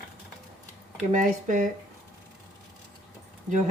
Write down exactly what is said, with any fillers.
कि मैं इस पे जो